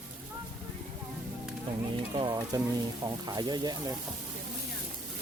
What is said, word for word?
ตรงนี้ก็จะมีของขายเยอะแยะเลยครับ